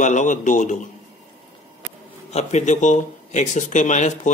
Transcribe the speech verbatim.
वाला होगा दो दो। अब फिर देखो एक्स स्क्वायर माइनस फोर